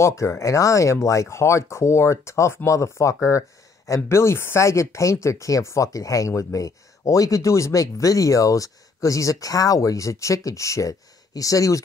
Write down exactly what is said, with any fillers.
Walker, and I am like hardcore, tough motherfucker, and Billy Faggot Painter can't fucking hang with me. All he could do is make videos because he's a coward. He's a chicken shit. He said he was